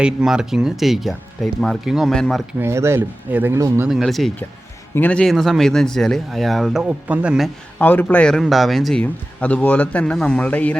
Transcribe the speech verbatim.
Tight marking ചെയ്യിക്കുക. Tight മാർക്കിങ്ങോ മാൻ മാർക്കിങ്ങോ ഏതായാലും ഏതെങ്കിലും ഒന്ന് നിങ്ങൾ ചെയ്യിക്കുക. ഇങ്ങനെ ചെയ്യുന്ന സമയത്ത് എന്ന് വെച്ചാൽ അയാളുടെ ഒപ്പം തന്നെ ആ ഒരു പ്ലെയർ ഉണ്ടാവുകയും ചെയ്യും. അതുപോലെ തന്നെ നമ്മളുടെ ഈ